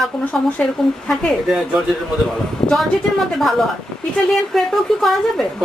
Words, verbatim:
কোনো সমস্যা এরকম থাকে? এটা জর্জেটের মধ্যে ভালো হয়। জর্জেটের মধ্যে ভালো হয়। ইটালিয়ান ক্রেপেও কি করা যাবে?